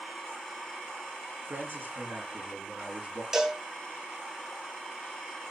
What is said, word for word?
Francis came after her when I was born.